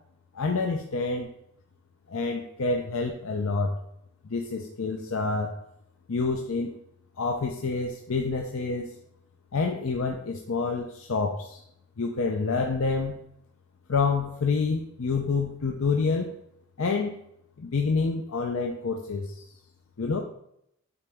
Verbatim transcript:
understand and can help a lot. These skills are used in offices, businesses, and even small shops. You can learn them from free YouTube tutorial and beginning online courses. You know.